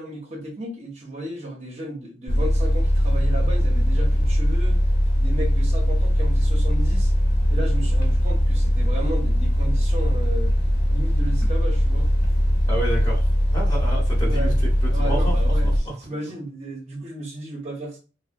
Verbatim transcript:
Microtechnique et tu voyais genre des jeunes de, de vingt-cinq ans qui travaillaient là-bas, ils avaient déjà plus de cheveux, des mecs de cinquante ans qui en faisaient soixante-dix, et là je me suis rendu compte que c'était vraiment des, des conditions euh, limite de l'esclavage, tu vois. Ah ouais, d'accord. Ah, ah, ah ça t'a dégoûté complètement. Ouais, bah, ouais, t'imagines, du coup je me suis dit je vais pas faire